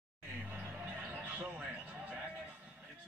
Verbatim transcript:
Sohan back.